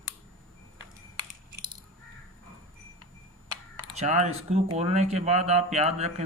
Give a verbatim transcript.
चार स्क्रू खोलने के बाद आप याद रखें